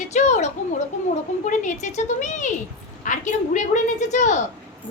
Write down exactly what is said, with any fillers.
নেচেছো ওরকম ওরকম ওরকম করে নেচেছো তুমি? আর কিরকম ঘুরে ঘুরে নেচেছো?